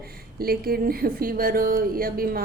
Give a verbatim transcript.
लेकिन फीवर हो या बीमार